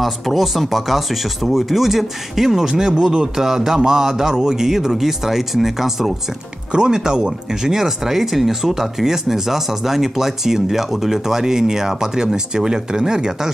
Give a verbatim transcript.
спросом пока существуют люди, им нужны будут дома, дороги и другие строительные конструкции. Кроме того, инженеры-строители несут ответственность за создание плотин для удовлетворения потребностей в электроэнергии, а также